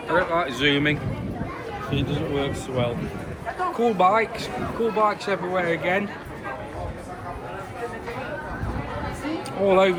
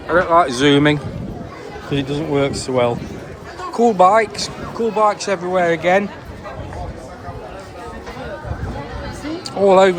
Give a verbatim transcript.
I don't like zooming because it doesn't work so well. Cool bikes, cool bikes everywhere again. All over.